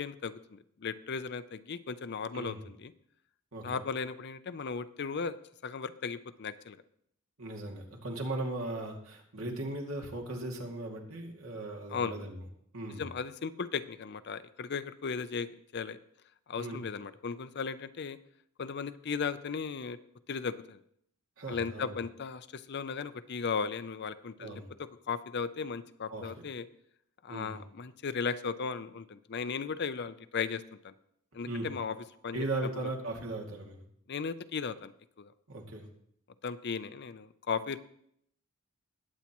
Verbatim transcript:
Pain తగ్గుతుంది. Blood pressure అనేది తగ్గి కొంచెం నార్మల్ హుహు. అవుతుంది. ఓకే. నార్మల్ అయినప్పుడు ఏంటంటే మన ఒత్తిడి కూడా సగం వరకు తగ్గిపోతుంది యాక్చువల్‌గా. నిజంగా. కొంచెం మనం ఆహ్, బ్రీతింగ్ మీద ఫోకస్ చేసాం కాబట్టి ఆహ్, అవును. ఉండదేమో. హ్మ్. నిజం. అది సింపుల్ టెక్నిక్ అన్నమాట. ఎక్కడికో, ఎక్కడికో ఏదో చే చేయాలి. అవసరం హ్మ్. లేదన్నమాట. కొన్ని కొన్ని సార్లేంటంటే కొంతమందికి టీ తాగితేనే ఒత్తిడి తగ్గుతది. ఆ! వాళ్ళెంత ఎంత స్ట్రెస్‌లో ఉన్నా గాని ఒక టీ కావాలి అని వాళ్ళకుంటది. అవును. లేకపోతే ఒక కాఫీ తాగితే మంచి కాఫీ కాఫీ. తాగితే హ్మ్. ఆహ్, మంచిగా రిలాక్స్ అవుతాం అని ఉంటుంది. నే నేను కూడా ఇలాంటివి ట్రై చేస్తుంటాను. ఎందుకంటే హ్మ్. మా ఆఫీస్‌లో పని టీ చేస్తున్నప్పుడు తాగుతారా? కాఫీ తాగుతారా మీరు? నేనైతే టీ తాగుతాను ఎక్కువగా. ఓకే. మొత్తం టీనే. నేను కాఫీ